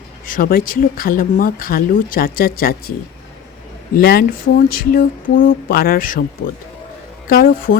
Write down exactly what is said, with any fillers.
সবাই ছিল খালাম্মা, খালু, চাচা, চাচি। ল্যান্ড ফোন ছিল পুরো পাড়ার সম্পদ। কারো ফোন